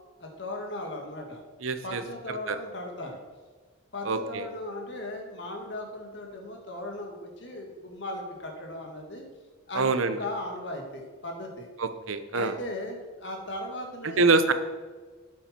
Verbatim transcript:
ఆ తోరణాలనమాట. యెస్. పచ్చ యెస్. కడతారు. తోరణం కడతారు. పచ్చ ఓకే. తోరణం అంటే మామిడాకులతోటేమో తోరణం గుచ్చి గుమ్మాలకి కట్టడం అన్నది అది ఒక అవునండి. ఆనవాయితీ, పద్ధతి. ఓకే. ఆ! అయితే ఆ తర్వాత అంటే ఇందులో నుంచి స